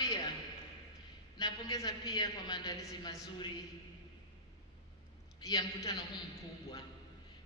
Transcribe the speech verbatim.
Pia napongeza pia kwa maandalizi mazuri ya mkutano huu mkubwa